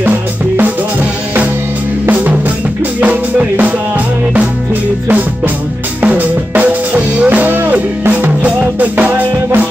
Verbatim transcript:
ธิบายว่ามันคงยังไม่สายที่จะบอกเธอเออเอออยากเธอไปใจ